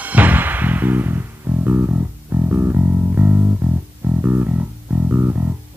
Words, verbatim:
(no speech)